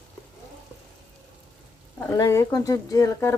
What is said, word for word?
అలాగే కొంచెం జీలకర్ర